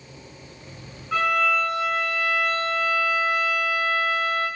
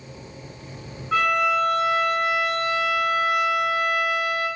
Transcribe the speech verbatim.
(no speech)